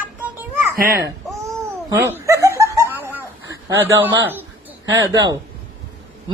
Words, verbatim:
হ্যাঁ হ্যাঁ হ্যাঁ দাও মা হ্যাঁ দাও